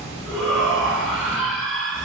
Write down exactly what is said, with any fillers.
(no speech)